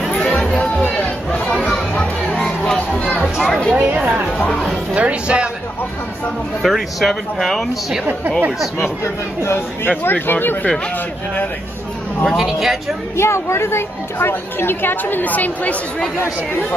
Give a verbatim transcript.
thirty-seven. thirty-seven pounds? Yep. Holy smoke. That's a big hunk of fish. Where can you catch them? Yeah, where do they, are, can you catch them in the same place as regular salmon?